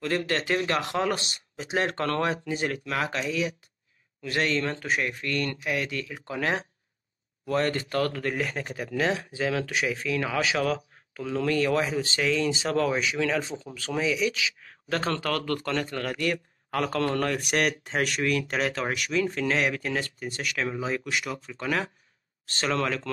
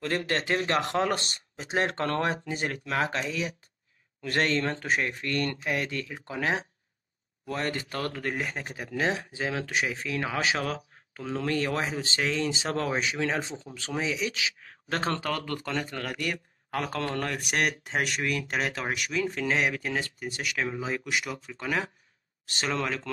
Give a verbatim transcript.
وتبدأ ترجع خالص بتلاقي القنوات نزلت معاك اهيت. وزي ما انتوا شايفين ادي القناة وادي التردد اللي احنا كتبناه زي ما انتوا شايفين عشرة تمنمية واحد وتسعين سبعة وعشرين ألف وخمسمية اتش. وده كان تردد قناة الغدير على قمر نايل سات عشرين تلاتة وعشرين. في النهاية يا بيت الناس متنساش تعمل لايك واشتراك في القناة. السلام عليكم.